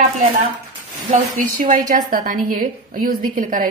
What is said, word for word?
आपल्याला blouse piece शिवायचे असतात आणि हे यूज देखील करायचे